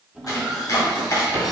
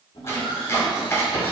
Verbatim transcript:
(no speech)